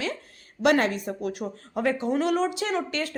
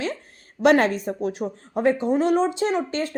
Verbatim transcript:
બનાવી શકો છો। હવે ઘઉંનો લોટ છે એનો ટેસ્ટ